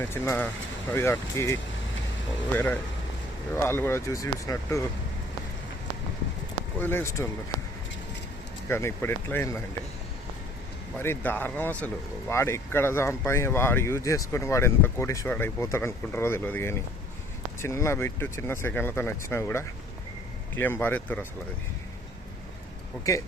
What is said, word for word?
చిన్న వాటికి వేరే వాళ్ళు కూడా చూసి చూసినట్టు వదిలేస్తుంది. కానీ ఇప్పుడు ఎట్లయిందంటే మరి దారుణం. అసలు వాడు ఎక్కడ సంపాయి వాడు యూజ్ చేసుకొని వాడు ఎంత కోటీశ్వరుడు అయిపోతాడు అనుకుంటారో తెలియదు. కానీ చిన్న బిట్టు చిన్న సెకండ్లతో నచ్చినా కూడా క్లెయిమ్ బారెత్తారు అసలు అది. ఓకే.